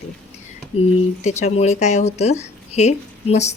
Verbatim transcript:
त्याच्यामुळे काय होतं, हे मस्त